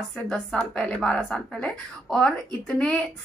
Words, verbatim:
से दस साल पहले, बारह साल पहले, और इतने